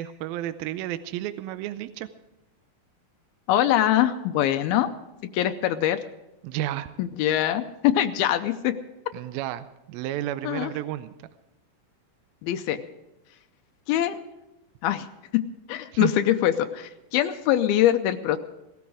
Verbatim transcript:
el juego de trivia de Chile que me habías dicho. Hola, bueno, si quieres perder, Ya, ya, ya dice. ya. Lee la primera pregunta. Dice, ¿qué? Ay, no sé qué fue eso. ¿Quién fue el líder del pro-